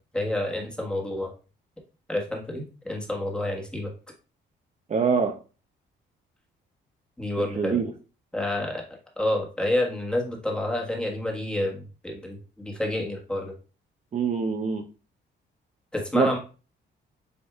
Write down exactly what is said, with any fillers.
هي انسى الموضوع. عرفت انت دي؟ انسى الموضوع يعني سيبك. اه، دي برضه حلوة. لذيذ. اه. آه، فهي الناس بتطلع لها اغاني قديمه دي، ب- ب- بيفاجئني الحوار ده. امم. لا، تسمعها؟